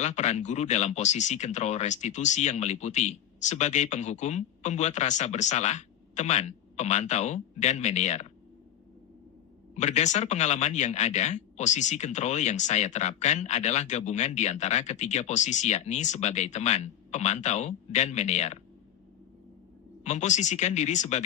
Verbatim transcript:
adalah peran guru dalam posisi kontrol restitusi yang meliputi sebagai penghukum, pembuat rasa bersalah, teman, pemantau, dan manajer. Berdasar pengalaman yang ada, posisi kontrol yang saya terapkan adalah gabungan di antara ketiga posisi yakni sebagai teman, pemantau, dan manajer. Memposisikan diri sebagai